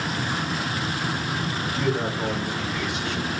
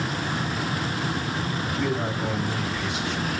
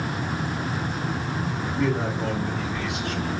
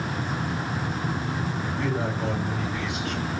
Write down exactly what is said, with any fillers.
You're not going to be a piece of shit.